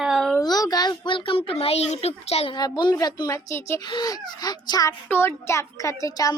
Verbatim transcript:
Hello guys, welcome to my YouTube channel. আর বন্ধুরা, তোমরা চেয়েছে ছাট্টোর ডাব খেতে চাও,